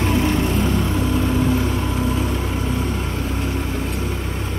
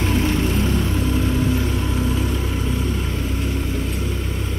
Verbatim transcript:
(no speech)